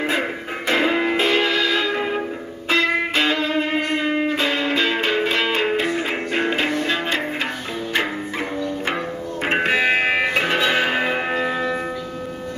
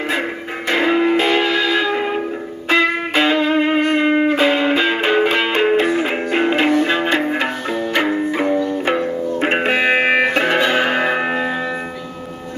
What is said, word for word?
(no speech)